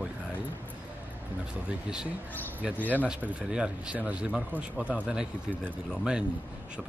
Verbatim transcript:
βοηθάει την αυτοδιοίκηση, γιατί ένας περιφερειάρχης, ένας δήμαρχος, όταν δεν έχει τη δεδηλωμένη στο